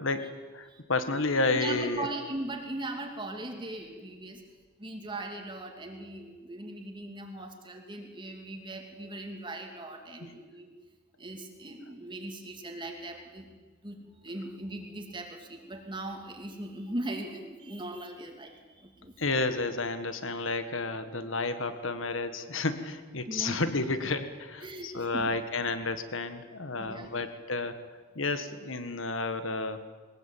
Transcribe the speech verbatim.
Like personally, In our I college, in, but in our college day previous, we enjoyed a lot, and we when we living in a hostel, then uh, we were we were enjoying a lot and doing is in many sheets and like that do in, in this type of sheet. But now it's my normal day like okay, yes, yes, I understand. Like uh, the life after marriage, it's yeah, so difficult. So I can understand. Uh, yeah, but uh, yes, in our uh,